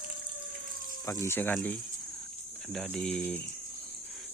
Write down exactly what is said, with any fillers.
pagi sekali ada di